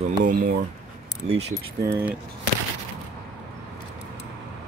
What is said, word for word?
A little more leash experience.